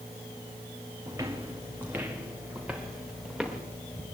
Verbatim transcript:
(no speech)